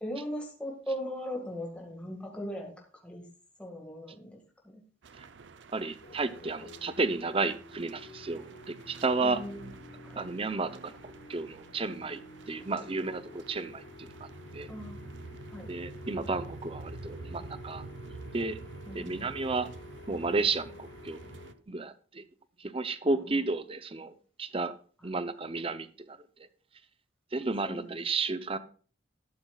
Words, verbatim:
いろんなスポットを回ろうと思ったら何泊ぐらいかかりそうなものなんですかね。やっぱりタイってあの縦に長い国なんですよ。で北は、うん、あのミャンマーとかの国境のチェンマイっていう、まあ、有名なところチェンマイっていうのがあって、うんはい、で今バンコクは割と真ん中にいて、で南はもうマレーシアの国境ぐらいあって、基本飛行機移動でその北真ん中南ってなるんで、全部回るんだったらいっしゅうかん